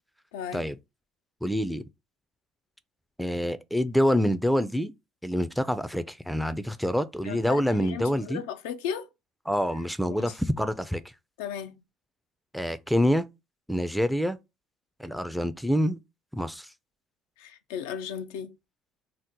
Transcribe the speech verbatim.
طيب. طيب قولي لي، آه، ايه الدول من الدول دي اللي مش بتقع في افريقيا؟ يعني انا هديك اختيارات، قولي لي دولة من هي مش الدول موجودة دي. في أفريقيا؟ اه مش موجودة في قارة افريقيا. تمام. آه، كينيا، نيجيريا، الارجنتين، مصر. الأرجنتين.